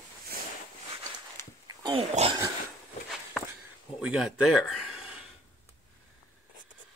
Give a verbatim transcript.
Oh, what we got there?